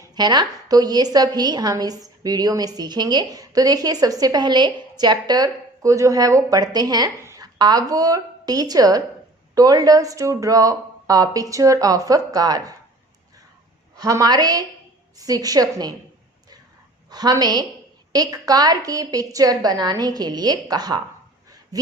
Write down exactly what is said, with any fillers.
है ना। तो ये सब ही हम इस वीडियो में सीखेंगे। तो देखिए सबसे पहले चैप्टर को जो है वो पढ़ते हैं। Our teacher told us to draw a picture of a car. हमारे शिक्षक ने हमें एक कार की पिक्चर बनाने के लिए कहा।